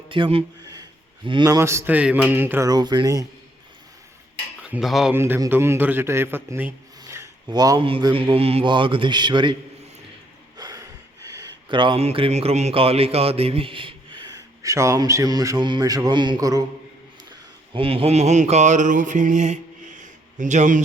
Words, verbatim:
नमस्ते मंत्ररूपिणी धाम धिम दुम दुर्जटे पत्नी वाम Vim Bum वागधीश्वरी cram cream क्रुम Kalika Devi शाम शिम शुम शुभम करो हुम हुम हुंकार रूपिण्ये जम